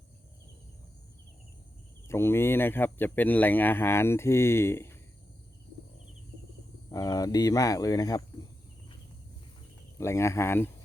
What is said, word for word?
ตรงนี้นะครับจะเป็นแหล่งอาหารที่ดีมากเลยนะครับแหล่งอาหาร